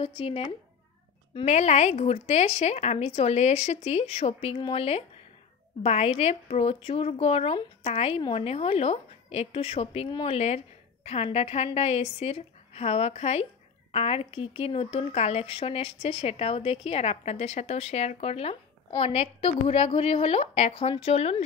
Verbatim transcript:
চিনেন। মেলায় ঘুরতে এসে আমি চলে এসেছি শপিং মলে। বাইরে প্রচুর গরম, তাই মনে হলো একটু শপিং মলের ঠান্ডা ঠান্ডা এসির হাওয়া খাই, আর কি কি নতুন কালেকশন এসছে সেটাও দেখি আর আপনাদের সাথেও শেয়ার করলাম। অনেক তো ঘোরাঘুরি হলো, এখন চলুন